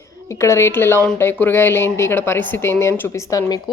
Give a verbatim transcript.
ఇక్కడ రేట్లు ఎలా ఉంటాయి, కూరగాయలు ఏంటి, ఇక్కడ పరిస్థితి ఏంటి అని చూపిస్తాను మీకు.